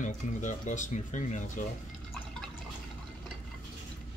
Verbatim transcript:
Open without busting your fingernails off.